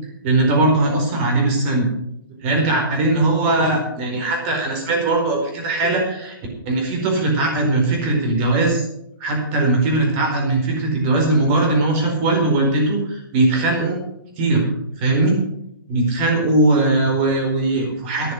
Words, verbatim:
لان ده برضه هيأثر عليه بالسلب، هيرجع عليه ان هو، يعني حتى انا سمعت برضه قبل كده حاله ان في طفل اتعقد من فكره الجواز، حتى لما كبر اتعقد من فكره الجواز لمجرد ان هو شاف والده ووالدته بيتخانقوا كتير، فاهمني؟ بيتخانقوا و- و- و- وح-